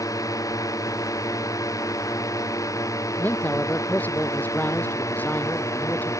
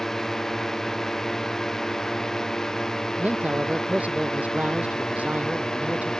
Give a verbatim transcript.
Link, however, Percival was roused with the sound of militant